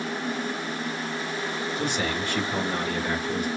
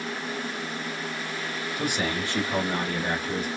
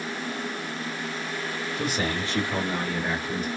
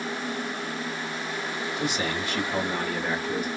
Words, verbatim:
Who's saying she called Nadia back to his